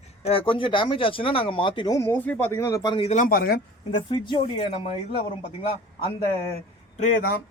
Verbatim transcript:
கொஞ்சம் டேமேஜ் ஆச்சுன்னா நாங்கள் மாற்றிடுவோம். மோஸ்ட்லி பார்த்தீங்கன்னா பாருங்கள், இதெல்லாம் பாருங்கள், இந்த ஃப்ரிட்ஜோடைய நம்ம இதில் வரும் பார்த்தீங்களா, அந்த ட்ரே தான்.